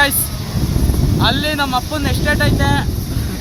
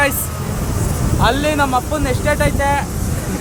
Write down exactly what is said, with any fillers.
ಅಲ್ಲಿ ನಮ್ಮ ಅಪ್ಪನ ಎಸ್ಟೇಟ್ ಐತೆ,